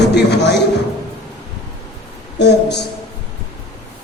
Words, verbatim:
fifty-five ohms.